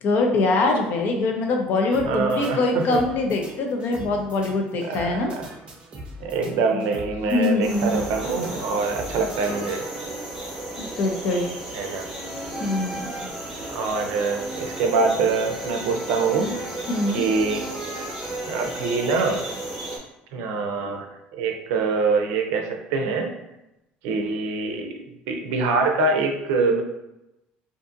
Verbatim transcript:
Good यार, very good. मतलब बॉलीवुड तुम भी कोई कम नहीं देखते, तुमने बहुत बॉलीवुड देखा है ना? एकदम नहीं, मैं देखता रहता हूँ और अच्छा लगता है मुझे। बिल्कुल। और इसके बाद मैं पूछता हूँ कि अभी ना एक ये कह सकते हैं कि बिहार का एक